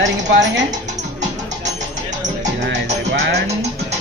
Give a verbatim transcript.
இங்க பாருங்க. ஒன்